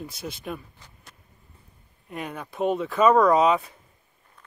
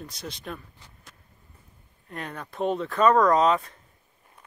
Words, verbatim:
system. And I pulled the cover off,